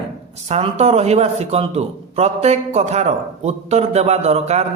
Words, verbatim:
ଶାନ୍ତ ରହିବା ଶିଖନ୍ତୁ। ପ୍ରତ୍ୟେକ କଥାର ଉତ୍ତର ଦେବା ଦରକାର